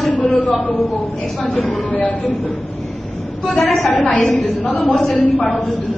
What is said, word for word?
बोलो तो आप लोगों को एक्सपेंसिव बोलो या क्यों, तो then I started my I S P business. Now the most challenging part of this business